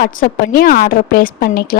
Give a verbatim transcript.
WhatsApp பண்ணி order place பண்ணிக்கலாம்.